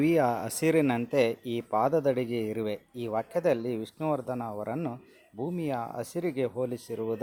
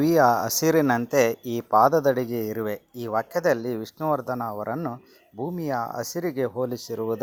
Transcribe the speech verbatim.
ಕಿವಿಯ ಹಸಿರಿನಂತೆ ಈ ಪಾದದಡಿಗೆ ಇರುವೆ. ಈ ವಾಕ್ಯದಲ್ಲಿ ವಿಷ್ಣುವರ್ಧನ ಅವರನ್ನು ಭೂಮಿಯ ಹಸಿರಿಗೆ ಹೋಲಿಸಿರುವುದು